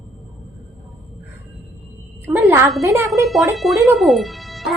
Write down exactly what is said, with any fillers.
আমার লাগবে না, এখন পরে করে নেবো।